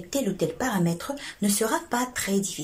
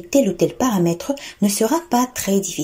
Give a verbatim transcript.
tel ou tel paramètre ne sera pas très difficile.